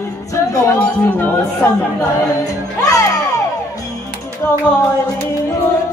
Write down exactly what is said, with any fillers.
真高照我心底，你個愛戀。